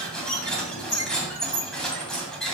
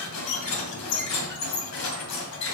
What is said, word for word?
(no speech)